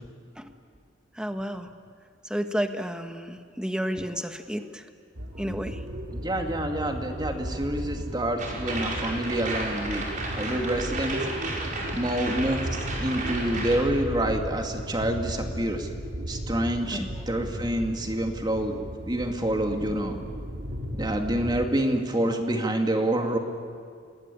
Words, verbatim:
Ah, wow. So it's like um, the origins of it, in a way. Yeah, yeah, yeah. The, yeah, the series starts when a family along with other residents mo- moves into Derry right as a child disappears. Strange, terrifying, even flow, even follow, you know. Yeah, the unnerving force behind the horror